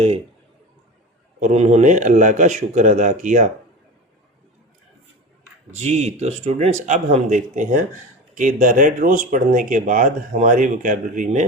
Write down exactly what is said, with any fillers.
और उन्होंने अल्लाह का शुक्र अदा किया। जी तो स्टूडेंट्स अब हम देखते हैं कि द रेड रोज़ पढ़ने के बाद हमारी वोकैबुलरी में